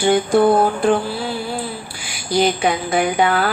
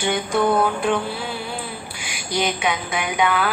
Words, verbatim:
தோன்றும் ஏக்கங்கள் தான்